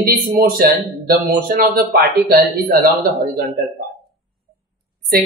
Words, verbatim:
In this motion, the motion of the particle is along the horizontal path.